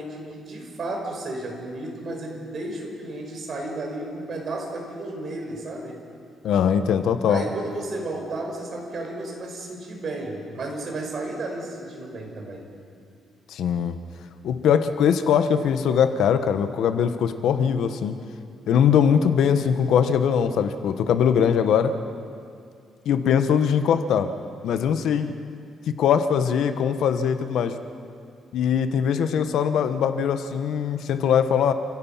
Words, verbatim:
que de fato seja bonito, mas ele deixa o cliente sair dali com um pedaço daquilo nele, sabe? Ah, entendo Aí total. quando você voltar, você sabe que ali você vai se sentir bem, mas você vai sair dali se sentindo bem também. Sim. O pior é que com esse corte que eu fiz nesse lugar caro, cara, meu cabelo ficou, tipo, horrível, assim. Eu não me dou muito bem, assim, com corte de cabelo, não, sabe? Tipo, eu tô com cabelo grande agora e eu penso todo dia em cortar. Mas eu não sei que corte fazer, como fazer e tudo mais. E tem vezes que eu chego só no bar- no barbeiro, assim, sento lá e falo, ah,